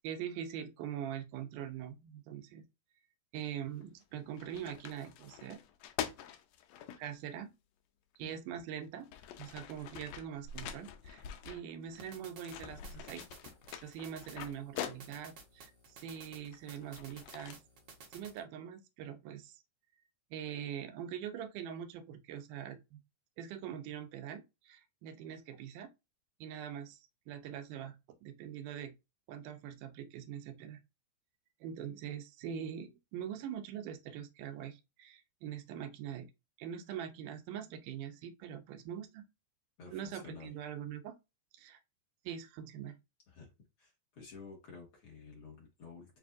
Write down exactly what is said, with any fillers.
que es difícil como el control, ¿no? Entonces, em, me compré mi máquina de coser casera y es más lenta, o sea, como que ya tengo más control y me salen muy bonitas las cosas ahí. O sea, sí me salen de mejor calidad, sí se ven más bonitas, sí me tardo más, pero pues, eh, aunque yo creo que no mucho porque, o sea, es que como tiene un pedal, le tienes que pisar y nada más la tela se va, dependiendo de cuánta fuerza apliques en ese pedal. Entonces, sí, me gustan mucho los vestuarios que hago ahí, en esta máquina de, en esta máquina, está más pequeña, sí, pero pues me gusta. Es ¿No has funcional. aprendido algo nuevo? Sí, es funcional. Pues yo creo que lo, lo, ulti-